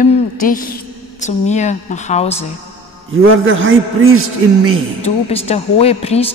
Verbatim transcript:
Nimm dich zu mir nach Hause. You are the high priest in me. Du bist der hohe Priester